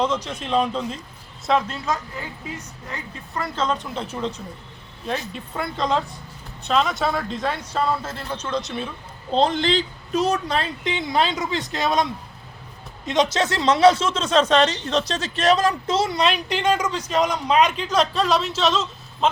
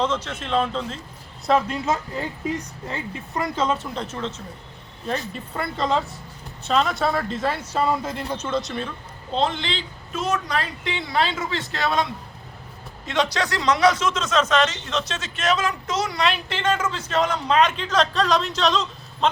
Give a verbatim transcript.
అది వచ్చేసి ఇలా ఉంటుంది సార్. దీంట్లో eight piece eight different colours ఉంటాయి చూడొచ్చు మీరు. ఎయిట్ డిఫరెంట్ కలర్స్, చాలా చాలా డిజైన్స్ చాలా ఉంటాయి దీంట్లో చూడొచ్చు మీరు. Only two ninety nine rupees కేవలం. ఇది వచ్చేసి మంగళసూత్ర సార్ శారీ. ఇది వచ్చేసి కేవలం టూ నైంటీ నైన్ రూపీస్ కేవలం. మార్కెట్లో ఎక్కడ లభించదు.